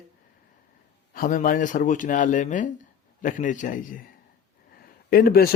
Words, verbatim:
हमें माननीय सर्वोच्च न्यायालय में रखने चाहिए। इन